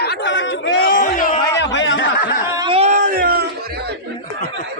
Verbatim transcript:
ભાઈ ભાઈ